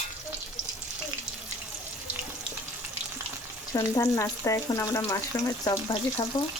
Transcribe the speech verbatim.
সন্ধ্যার নাস্তা এখন আমরা মাশরুমের চপ ভাজি খাবো।